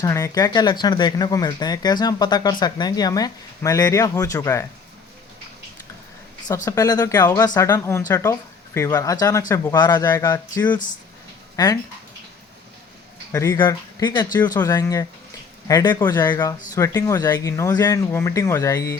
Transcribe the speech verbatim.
लक्षण है, क्या क्या लक्षण देखने को मिलते हैं, कैसे हम पता कर सकते हैं कि हमें मलेरिया हो चुका है। सबसे पहले तो क्या होगा, सडन ऑनसेट ऑफ फीवर, अचानक से बुखार आ जाएगा, चिल्स एंड रीगर, ठीक है, चिल्स हो जाएंगे, हेडेक हो जाएगा, स्वेटिंग हो जाएगी, नोजिया एंड वोमिटिंग हो जाएगी,